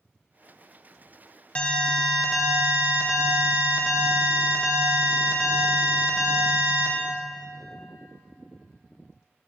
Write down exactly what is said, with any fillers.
(no speech)